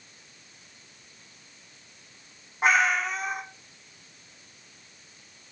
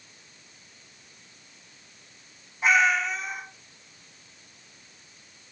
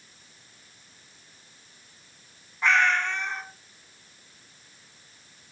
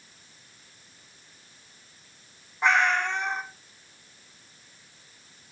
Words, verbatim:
(no speech)